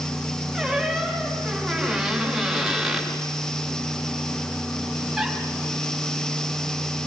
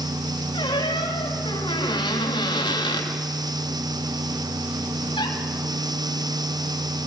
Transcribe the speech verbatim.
(no speech)